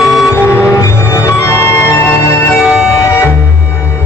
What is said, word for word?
(no speech)